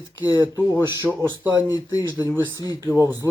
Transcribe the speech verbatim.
Того, що останній тиждень висвітлював